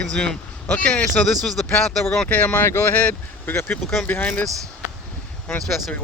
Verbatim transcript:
Zoom. Okay, so this was the path that we're going. Okay, Amaya, go ahead. We got people coming behind us. I'm gonna pass it.